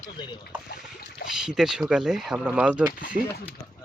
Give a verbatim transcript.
শীতের সকালে আমরা মাছ ধরতেছি।